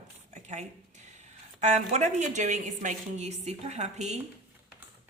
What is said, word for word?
okay? Um, whatever you're doing is making you super happy.